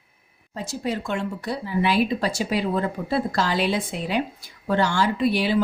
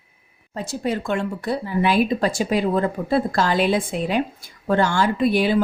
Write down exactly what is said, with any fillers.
பச்சைப்பயிறு குழம்புக்கு நான் நைட்டு பச்சைப்பயிறு ஊற போட்டு அது காலையில் செய்கிறேன். ஒரு ஆறு டு ஏழு